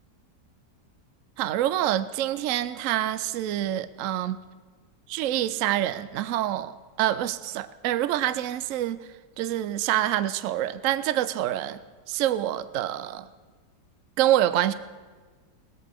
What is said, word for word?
好，如果今天他是嗯蓄意杀人，然后呃不是，sorry，呃，如果他今天是就是杀了他的仇人，但这个仇人是我的跟我有关系，